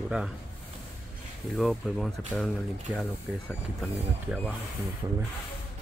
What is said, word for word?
y luego pues vamos a empezar a limpiar lo que es aquí también, aquí abajo, como pueden ver.